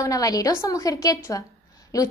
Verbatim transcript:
una valerosa mujer quechua,